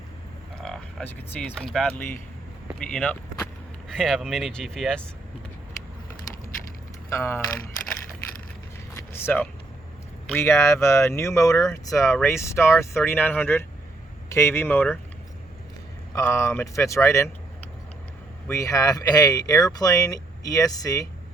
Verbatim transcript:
Uh, as you can see, it's been badly beaten up. I have a mini G P S. Um, so we have a new motor. It's a Raystar thirty-nine hundred K V motor. Um, it fits right in. We have a Airplane E S C